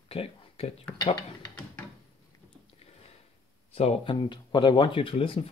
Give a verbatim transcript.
Okay, get your cup. So, and what I want you to listen for